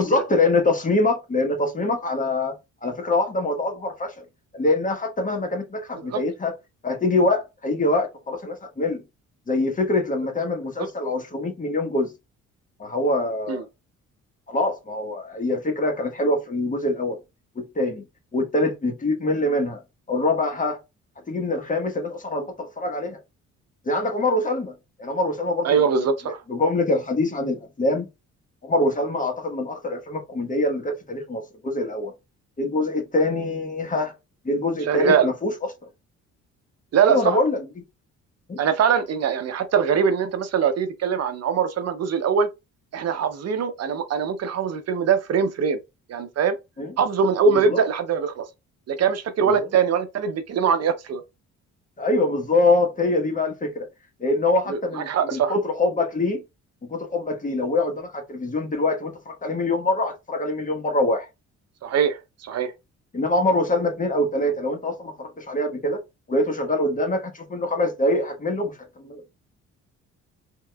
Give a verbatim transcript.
بالظبط، لان تصميمك لان تصميمك على على فكره واحده، ما هو ده اكبر فشل. لانها حتى مهما كانت ناجحه في بالظبط بدايتها، هتيجي وقت هيجي وقت وخلاص الناس هتمل. زي فكره لما تعمل بالظبط. مسلسل عشرمية مليون جزء، ما هو مم. خلاص، ما هو هي فكره كانت حلوه في الجزء الاول والثاني والثالث، بتبتدي تمل منها. الرابع ها هتيجي من الخامس الناس اصلا هتبطل تتفرج عليها. زي عندك عمر وسلمى، يعني عمر وسلمى ايوه برضو بالظبط صح. بجمله الحديث عن الافلام، عمر وسلمى اعتقد من اكثر الافلام الكوميديه اللي جت في تاريخ مصر. الجزء الاول، الجزء الثاني ها الجزء الثالث ما شغال. فيهوش اصلا. لا لا ايوه انا صح. بقول لك دي. انا فعلا إن- يعني حتى الغريب ان انت مثلا لو هتيجي تتكلم عن عمر وسلمى الجزء الاول، احنا حافظينه. انا م- انا ممكن حافظ الفيلم ده فريم فريم، يعني فاهم، مم. حافظه من اول ما بيبدا بالظبط لحد ما بيخلص. لكن انا مش فاكر ولا بالظبط الثاني ولا الثالث بيتكلموا عن ايه اصلا. ايوه بالظبط، هي دي بقى الفكره. لان هو حتى معاك من حق من صح. كتر حبك ليه من كتر حبك ليه لو وقع قدامك على التلفزيون دلوقتي وانت اتفرجت عليه مليون مره، هتتفرج عليه مليون مره واحد. صحيح صحيح. انما عمر وسلمى اثنين او ثلاثه، لو انت اصلا ما اتفرجتش عليه قبل كده ولقيته شغال قدامك، هتشوف منه خمس دقائق هتمله ومش هتكمله.